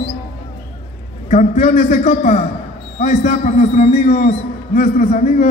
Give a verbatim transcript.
Campeones de Copa. Ahí está para nuestros amigos, nuestros amigos.